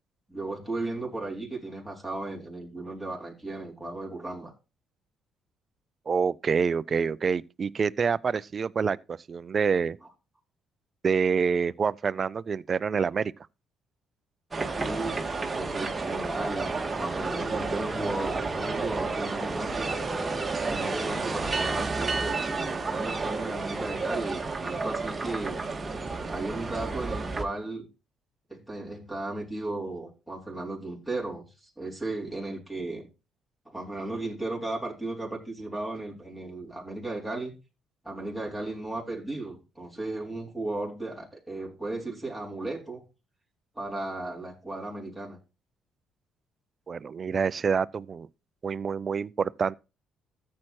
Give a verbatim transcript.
Yo estuve viendo por allí que tienes basado en, en el Junior de Barranquilla, en el cuadro de Curramba. Ok, ok, ok. ¿Y qué te ha parecido pues la actuación de, de Juan Fernando Quintero en el América? Uf, excepcional. Juan Fernando Quintero es un jugador, es un jugador que realmente me dio gusto bastante porque estaba en el cuadro de América de Cali. Tanto así que hay un dato en el cual está, está metido Juan Fernando Quintero, ese en el que Juan Fernando Quintero, cada partido que ha participado en el, en el América de Cali, América de Cali no ha perdido. Entonces es un jugador, de, eh, puede decirse amuleto para la escuadra americana. Bueno, mira ese dato muy, muy, muy, muy importante.